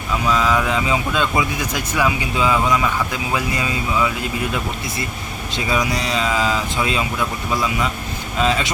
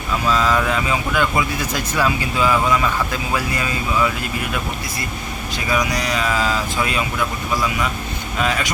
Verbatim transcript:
আমার আমি অঙ্কটা করে দিতে চাইছিলাম, কিন্তু এখন আমার হাতে মোবাইল নিয়ে আমি অলরেডি ভিডিওটা করতেছি, সে কারণে সরি অঙ্কটা করতে পারলাম না। একশো